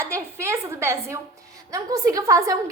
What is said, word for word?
a defesa do Brasil não conseguiu fazer um